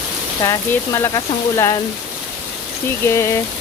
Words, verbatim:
Kahit malakas ang ulan, sige.